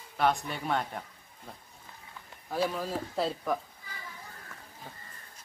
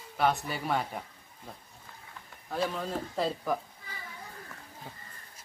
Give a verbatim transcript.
ക്ലാസ്സിലേക്ക് മാറ്റാം. അത് നമ്മളൊന്ന് തരിപ്പ